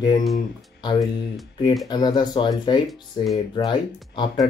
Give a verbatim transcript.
Then I will create another soil type, say dry. After